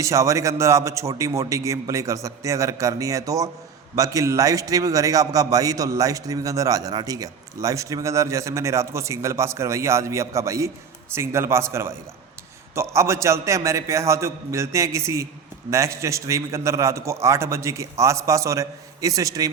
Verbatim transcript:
इस आवर के अंदर आप छोटी मोटी गेम प्ले कर सकते हैं अगर करनी है तो। बाकी लाइव स्ट्रीमिंग करेगा आपका भाई तो लाइव स्ट्रीमिंग के अंदर आ जाना, ठीक है। लाइव स्ट्रीमिंग के अंदर जैसे मैंने रात को सिंगल पास करवाई, आज भी आपका भाई सिंगल पास करवाएगा। तो अब चलते हैं मेरे प्यारे हाथों, मिलते हैं किसी नेक्स्ट स्ट्रीम के अंदर रात को आठ बजे के आसपास। और इस स्ट्रीम